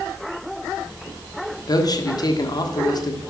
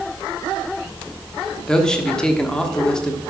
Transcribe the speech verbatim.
Those should be taken off the list of